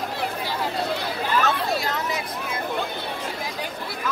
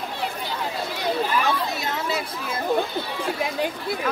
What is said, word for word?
I'll see y'all next year. See that next video.